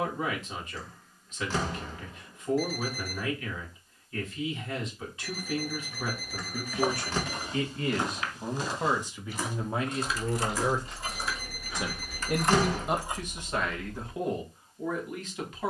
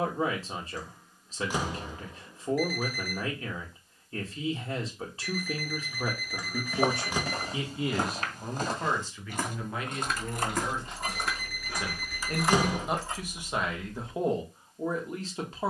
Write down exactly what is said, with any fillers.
"Right, Sancho," said Don Quixote, "for with a knight-errant, if he has but two fingers' breadth of good fortune, it is on the cards to become the mightiest lord on earth, and giving up to society the whole, or at least a part